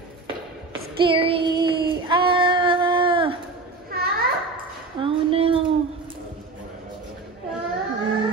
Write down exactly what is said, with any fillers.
Scary! Ah! Huh? Oh no!